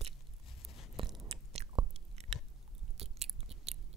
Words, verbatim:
(no speech)